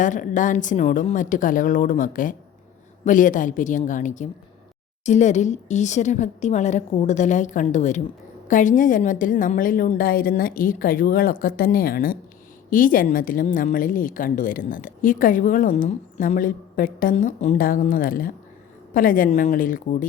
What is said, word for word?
ഡാൻസിനോടും മറ്റു കലകളോടുമൊക്കെ വലിയ താല്പര്യം കാണിക്കും. ചിലരിൽ ഈശ്വരഭക്തി വളരെ കൂടുതലായി കണ്ടുവരും. കഴിഞ്ഞ ജന്മത്തിൽ നമ്മളിൽ ഉണ്ടായിരുന്ന ഈ കഴിവുകളൊക്കെ തന്നെയാണ് ഈ ജന്മത്തിലും നമ്മളിൽ ഈ കണ്ടുവരുന്നത്. ഈ കഴിവുകളൊന്നും നമ്മളിൽ പെട്ടെന്ന് ഉണ്ടാകുന്നതല്ല, പല ജന്മങ്ങളിൽ കൂടി